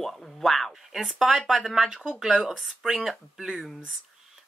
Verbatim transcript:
Wow. Inspired by the magical glow of spring blooms.